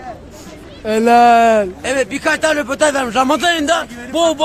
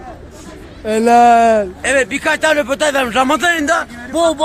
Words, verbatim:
Helal. Evet birkaç tane röportaj vermiş. Ramazan ayında bu